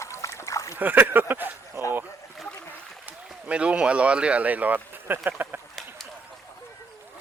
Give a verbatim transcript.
โอ้ไม่รู้หัวร้อนหรืออะไรร้อน